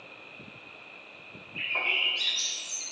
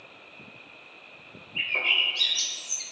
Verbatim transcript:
(no speech)